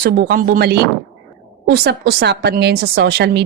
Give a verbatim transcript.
subukang bumalik. Usap-usapan ngayon sa social media